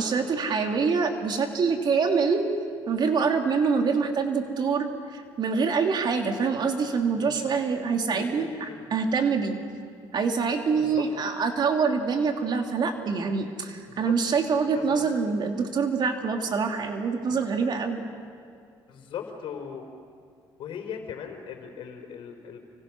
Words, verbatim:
المنشآت الحيوية بشكل كامل من غير ما اقرب منه، من غير ما احتاج دكتور، من غير اي حاجه. فاهم قصدي؟ فالموضوع شويه هيساعدني اهتم بيه، هيساعدني اطور الدنيا كلها. فلا يعني انا مش شايفه وجهه نظر الدكتور بتاعكم ده بصراحه، يعني وجهه نظر غريبه قوي. بالظبط و... وهي كمان ال... ال... ال... ال...